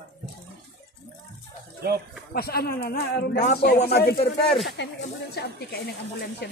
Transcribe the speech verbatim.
Pasaan na na aron na po wa magiperper. Sa kanang ambulansya abti kay nang ambulansya.